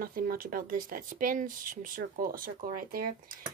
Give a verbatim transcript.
Nothing much about this that spins. Some circle, a circle right there.